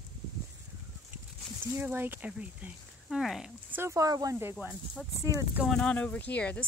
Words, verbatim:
Deer like everything. Alright, so far one big one. Let's see what's going on over here. This